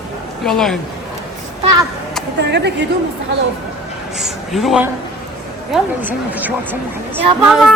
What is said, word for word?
يلا هنا. تعب. انت جايب لك هدوم بس خلاص. هدوم ايه؟ يلا مش مفيش وقت ثانيه خلاص. يا بابا